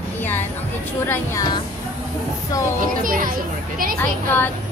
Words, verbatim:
Yan, ang itsura niya. So, I got